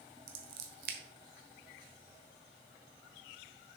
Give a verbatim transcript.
(no speech)